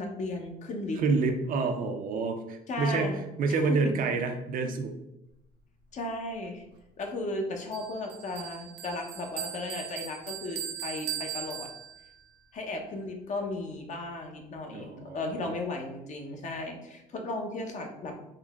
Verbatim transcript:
นักเรียนขึ้นลิฟขึ้ต์นลิฟต์อ๋อโหใช่ ไม่ใช่ไม่ใช่ว่าเดินไกลนะเดินสูงใช่แล้วคือแต่ชอบว่าจะจะรักแบบว่าจะเรียกอะไรใจรักก็คือไปไปตลอดให้แอบขึ้นลิฟต์ก็มีบ้างนิดหน่อยอ๋อตอนที่เราไม่ไหวจริงๆใช่ทดลองวิทยาศาสตร์แบบ